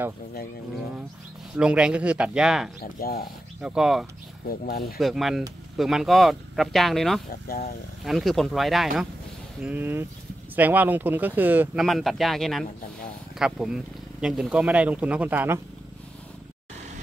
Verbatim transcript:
ลงแรงอย่างเดียวลงแรงก็คือตัดหญ้าตัดหญ้าแล้วก็เปลือกมันเปลือกมันเปลือกมันก็รับจ้างเลยเนาะรับจ้างนั่นคือผลพลอยได้เนาะแสดงว่าลงทุนก็คือน้ำมันตัดหญ้าแค่นั้นครับผมอย่างอื่นก็ไม่ได้ลงทุนนะคุณตาเนาะ